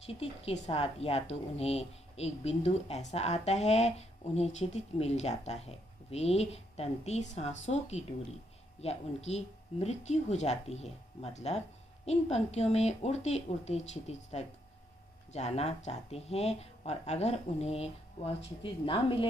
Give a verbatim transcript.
क्षितिज के साथ या तो उन्हें एक बिंदु ऐसा आता है उन्हें क्षितिज मिल जाता है, वे तंती सांसों की दूरी या उनकी मृत्यु हो जाती है। मतलब इन पंक्तियों में उड़ते उड़ते क्षितिज तक जाना चाहते हैं और अगर उन्हें वह क्षितिज ना मिले